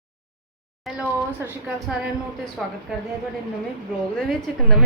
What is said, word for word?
Hello, ਸਤਿ ਸ਼੍ਰੀ ਅਕਾਲ ਸਾਰਿਆਂ ਨੂੰ ਤੇ ਸਵਾਗਤ ਕਰਦੇ ਹਾਂ ਤੁਹਾਡੇ ਨਵੇਂ ਬਲੌਗ ਦੇ ਵਿੱਚ। ਇੱਕ ਨਵੇਂ